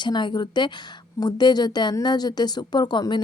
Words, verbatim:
ಚೆನ್ನಾಗಿರುತ್ತೆ. ಮುದ್ದೆ ಜೊತೆ ಅನ್ನ ಜೊತೆ ಸೂಪರ್ ಕಾಂಬಿನೇಷನ್